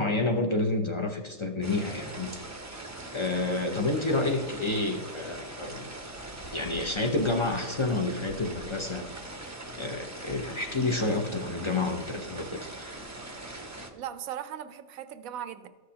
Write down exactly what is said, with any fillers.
معينة برضه لازم تعرفي تستخدميها يعني. آه طب انت رأيك ايه؟ آه يعني حياة الجامعة احسن ولا حياة المدرسة؟ آه احكي لي شوية اكتر عن الجامعة وبتاعت المدرسة. لا بصراحة أنا بحب حياة الجامعة جدا.